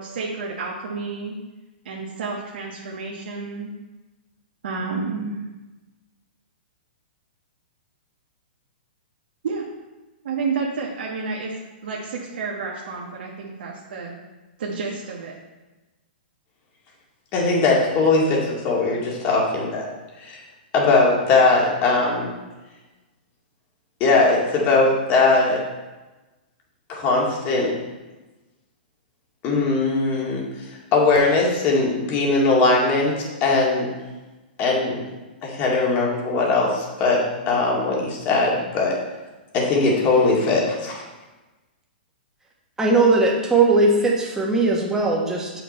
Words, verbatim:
sacred alchemy and self-transformation. Um, yeah, I think that's it. I mean, it's like six paragraphs long, but I think that's the, the gist of it. I think that totally fits with what we were just talking about. About that, um, yeah, it's about that constant mm, awareness and being in alignment, and and I can't even remember what else, but um, what you said, but I think it totally fits. I know that it totally fits for me as well, just